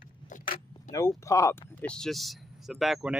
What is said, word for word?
No pop. It's just it's a back one.